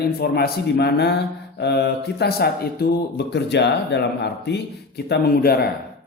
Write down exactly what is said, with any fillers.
informasi di mana uh, kita saat itu bekerja dalam arti kita mengudara.